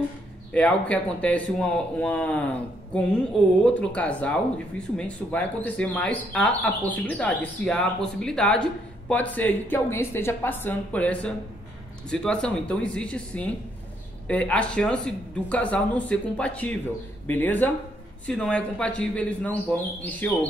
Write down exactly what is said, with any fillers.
é algo que acontece uma, uma, com um ou outro casal, dificilmente isso vai acontecer, mas há a possibilidade. Se há a possibilidade, pode ser que alguém esteja passando por essa situação. Então existe sim é, a chance do casal não ser compatível, beleza? Se não é compatível, eles não vão encher ovo.